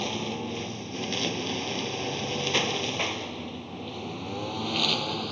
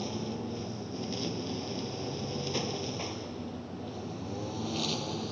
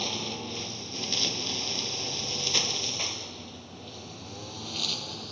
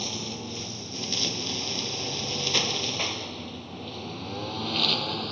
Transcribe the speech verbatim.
(no speech)